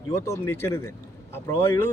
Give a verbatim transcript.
ಇವತ್ತು ಒಂದು ನೇಚರ್ ಇದೆ. ಆ ಪ್ರವಾಹ ಇಳಿದು